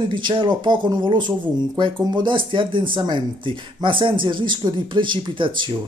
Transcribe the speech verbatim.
Di cielo poco nuvoloso ovunque, con modesti addensamenti, ma senza il rischio di precipitazioni.